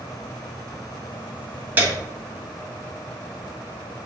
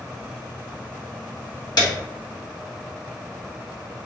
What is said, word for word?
(no speech)